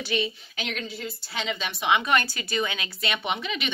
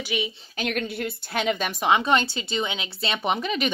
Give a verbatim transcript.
and you're going to choose ten of them. So I'm going to do an example. I'm going to do the